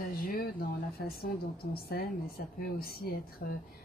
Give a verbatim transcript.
Dans la façon dont on s'aime, et ça peut aussi être